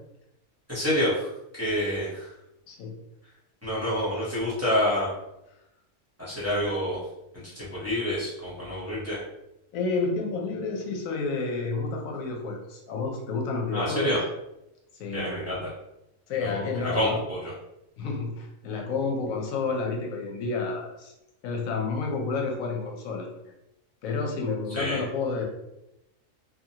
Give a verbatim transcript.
¿En serio? Que no, no, no te gusta hacer algo en tus tiempos libres, como para no aburrirte. Eh, mis tiempos libres sí soy de... Me gusta jugar videojuegos. ¿A vos te gustan los Ah, ¿en serio? videojuegos? Sí, Mira, me encanta. sí, ¿a Pero quién en la compu, no? juego yo. En la compu, consola, viste que hoy en día ya está muy popular el jugar en consolas también. Pero sí, me Sí. encantan los juegos de